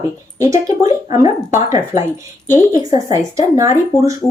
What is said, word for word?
এটাকে বলি আমরা বাটারফ্লাই। এই এক্সারসাইজটা নারী পুরুষ